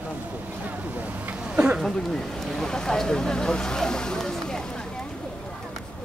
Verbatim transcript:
その時に